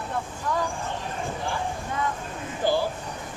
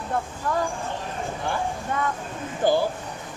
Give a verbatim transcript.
Dok,